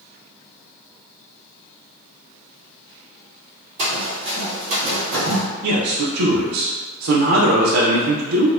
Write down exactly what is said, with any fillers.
Yes, we're jurors. So neither of us have anything to do